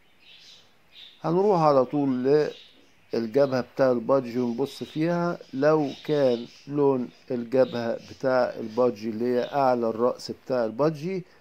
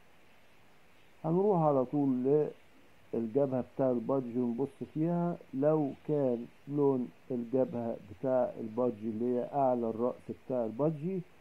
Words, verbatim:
هنروح على طول للجبهة بتاع البادج ونبص فيها. لو كان لون الجبهة بتاع البادج اللي هي اعلى الرأس بتاع البادج